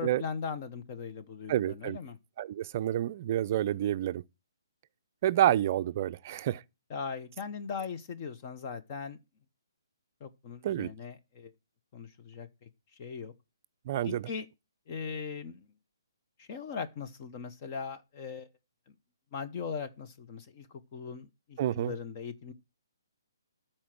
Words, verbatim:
Ve Törpülendi anladığım kadarıyla bu Tabii, duyguların, tabii. öyle mi? Ben de sanırım biraz öyle diyebilirim ve daha iyi oldu böyle. Daha iyi. Kendini daha iyi hissediyorsan zaten çok bunun Tabii ki. üzerine, eee, konuşulacak pek bir şey yok. Bence de. Peki, emm, şey olarak nasıldı mesela, eee, maddi olarak nasıldı? Mesela ilkokulun Hı ilk hı. yıllarında eğitimin